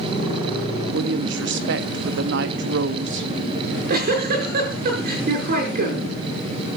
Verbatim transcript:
William's respect for the night rose. You're quite good.